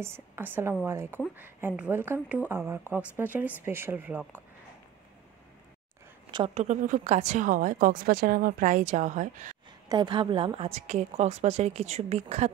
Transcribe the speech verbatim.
Assalamu alaikum and welcome to our Cox's Bazar special blog. চট্টগ্রামের খুব কাছে হওয়ায় কক্সবাজারে আমার প্রায়ই যাওয়া হয়, তাই ভাবলাম আজকে কক্সবাজারে কিছু বিখ্যাত